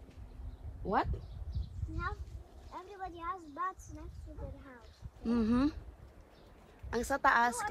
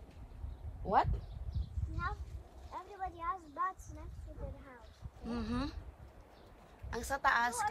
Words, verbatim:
What? Now, everybody has bats next to their house. Mm-hmm. Ang sa taas,